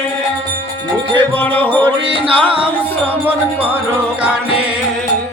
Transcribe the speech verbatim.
মুখে বলো হরি নাম শ্রবণ করো কানে।